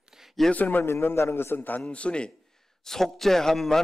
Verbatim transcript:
예수님을 믿는다는 것은 단순히 속죄함만